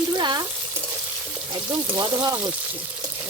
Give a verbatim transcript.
বন্ধুরা একদম ধোয়া ধোয়া হচ্ছে,